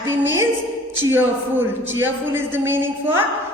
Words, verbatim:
Happy means cheerful. Cheerful is the meaning for